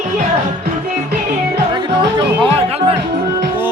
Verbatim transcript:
হয়